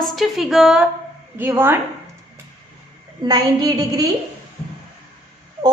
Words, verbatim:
First figure given ninety degree